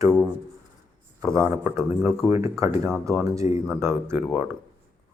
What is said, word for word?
ഏറ്റവും പ്രധാനപ്പെട്ടത്. നിങ്ങൾക്ക് വേണ്ടി കഠിനാധ്വാനം ചെയ്യുന്നുണ്ട് ആ വ്യക്തി ഒരുപാട്.